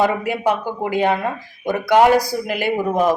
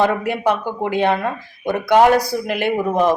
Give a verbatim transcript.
மறுபடியும் பார்க்கக்கூடியான ஒரு கால சூழ்நிலை உருவாகும்.